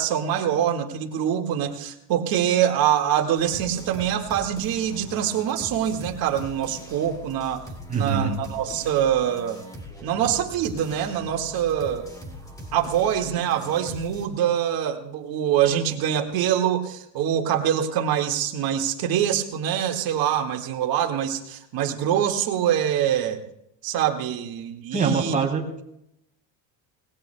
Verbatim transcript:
maior naquele grupo, né? Porque a, a adolescência também é a fase de, de transformações, né, cara, no nosso corpo, na, na, uhum. na nossa na nossa vida, né? Na nossa a voz, né? A voz muda, o, a gente ganha pelo, o cabelo fica mais mais crespo, né? Sei lá, mais enrolado, mais mais grosso, é, sabe? E... Sim, é uma fase